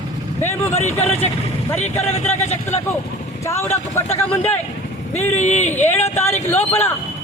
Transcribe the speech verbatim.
మేము వర్గీకరణ శక్తి వర్గీకరణ వ్యతిరేక శక్తులకు చావుడకు కొట్టక ముందే మీరు ఈ ఏడో తారీఖు లోపల